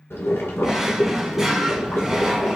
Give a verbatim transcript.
(no speech)